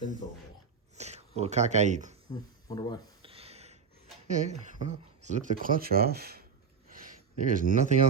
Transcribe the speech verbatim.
Senso. A little cockeyed. Hmm. Wonder why. Yeah, well, zip the clutch off. There is nothing else.